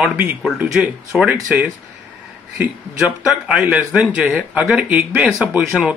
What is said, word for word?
not be equal to j. So what it says, जब तक i less than j है, अगर एक भी ऐसा पोजिशन होता